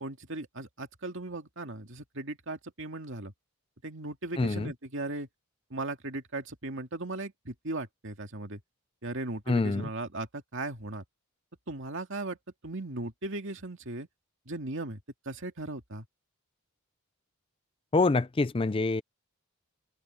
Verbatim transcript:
कोणची तरी आज आजकाल तुम्ही बघता ना, जसं क्रेडिट कार्डचं पेमेंट झालं. तर ते एक नोटिफिकेशन हं. येते, की अरे, तुम्हाला क्रेडिट कार्डचं पेमेंट तर तुम्हाला एक भीती वाटते त्याच्यामध्ये, की अरे नोटिफिकेशन हं. आला, आता काय होणार? तर तुम्हाला काय वाटतं तुम्ही नोटिफिकेशनचे जे नियम आहेत ते कसे ठरवता? हो, नक्कीच म्हणजे